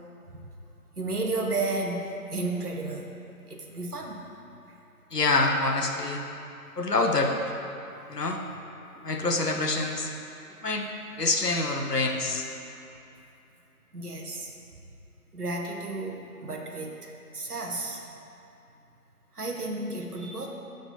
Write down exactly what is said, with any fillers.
You made your bed. Incredible. It would be fun. Yeah, honestly, would love that. You know, micro celebrations. It might restrain your brains. Yes. Gratitude, but with sass. I think it could work.